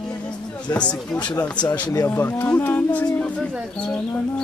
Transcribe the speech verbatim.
זה הסיפור של ההרצאה שלי הבאה.